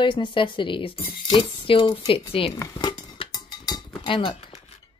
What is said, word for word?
those necessities, this still fits in. And look,